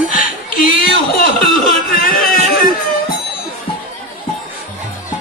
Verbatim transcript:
কি হলো রে?